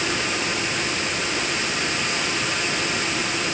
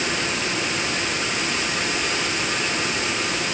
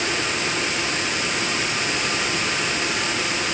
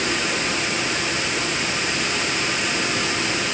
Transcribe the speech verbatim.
(no speech)